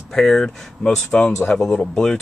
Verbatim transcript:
paired. Most phones will have a little Bluetooth